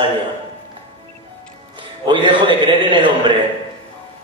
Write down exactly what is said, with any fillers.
Hoy dejo de creer en el hombre